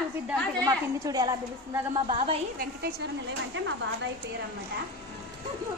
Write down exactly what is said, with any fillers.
చూపిద్దాం. మా పిన్ని చూడు ఎలా పిలుస్తుంది. మా బాబాయ్ వెంకటేశ్వర నిలయం అంటే మా బాబాయ్ పేరు అన్నమాట.